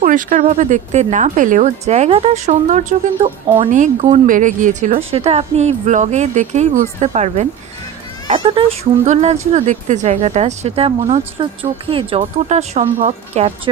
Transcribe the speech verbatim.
পরিষ্কারভাবে দেখতে না পেলেও জায়গাটার সৌন্দর্য কিন্তু অনেক গুণ বেড়ে গিয়েছিল, সেটা আপনি এই ব্লগে দেখেই বুঝতে পারবেন। এতটাই সুন্দর লাগছিল দেখতে জায়গাটা, সেটা মনে হচ্ছিল চোখে যতটা সম্ভব ক্যাপচার